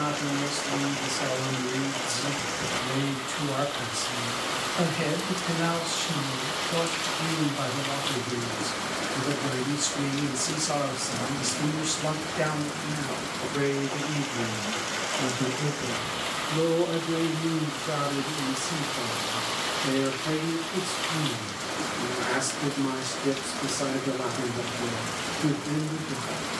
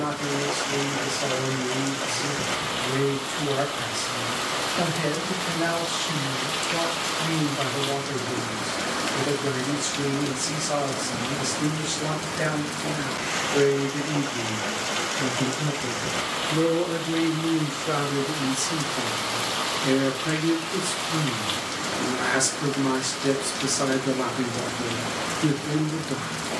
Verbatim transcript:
Simultaneously, the siren reads Way to our passing. Ahead, the canal shimmers, dark green by the water wheels. With a dirty scream and seesaw sound, the steamer slopped down the canal. Gray the evening, looking upward. Low a gray moon shrouded in sea fog. Air pregnant with spring. The rasp of my steps beside the lapping water, within the dark.